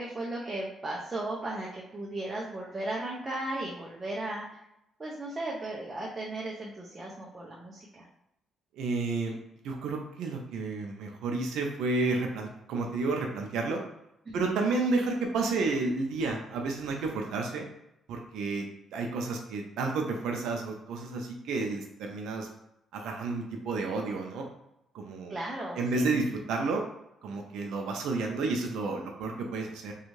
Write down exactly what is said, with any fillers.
¿Qué fue lo que pasó para que pudieras volver a arrancar y volver a, pues, no sé, pe a tener ese entusiasmo por la música? Eh, yo creo que lo que mejor hice fue replan como te digo, replantearlo, pero Ujú. también dejar que pase el día. A veces no hay que forzarse, porque hay cosas que tanto te fuerzas o cosas así que les terminas agarrando un tipo de odio, ¿no? Como Claro, en vez de sí. disfrutarlo, como que lo vas odiando y eso es lo lo peor que puedes hacer.